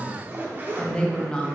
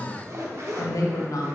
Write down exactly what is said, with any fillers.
They could not.